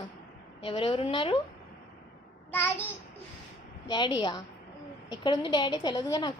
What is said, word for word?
ఎవరెవరున్నారు? Daddy. డాడీయా? ఎక్కడుంది daddy? తెలియదుగా నాకు.